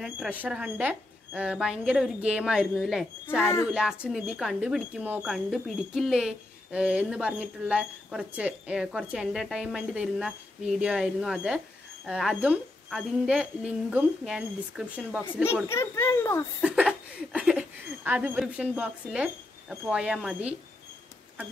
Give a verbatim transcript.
Treasure hunt ഭയങ്കര ഒരു ഗെയിമായിരുന്നു അല്ലേ? ചാരു ലാസ്റ്റ് നിധി കണ്ടുപിടിക്കുമോ കണ്ടുപിടിക്കില്ലേ എന്ന് പറഞ്ഞിട്ടുള്ള കുറച്ച് കുറച്ച് എൻ്റർടൈൻമെൻറ്റ് തരുന്ന വീഡിയോ ആയിരുന്നു അത്. അതും അതിൻ്റെ ലിങ്കും ഞാൻ ഡിസ്ക്രിപ്ഷൻ ബോക്സിൽ കൊടുക്കും. അത് ഡിസ്ക്രിപ്ഷൻ ബോക്സിൽ പോയാൽ മതി.